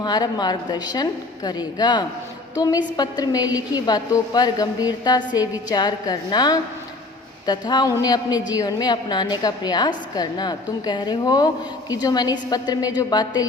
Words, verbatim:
तुम्हारा मार्गदर्शन करेगा। तुम इस पत्र में लिखी बातों पर गंभीरता से विचार करना तथा उन्हें अपने जीवन में अपनाने का प्रयास करना। तुम कह रहे हो कि जो मैंने इस पत्र में जो बातें